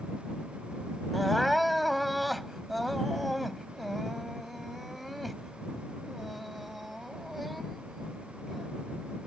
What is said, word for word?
(no speech)